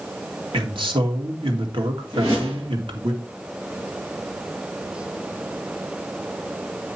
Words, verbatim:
And so, in the dark valley into which